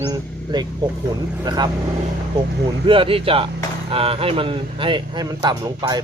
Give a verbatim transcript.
เหล็กหกหุนนะครับหกหุนเพื่อที่จะอ่าให้มันให้ให้มันต่ำลงไป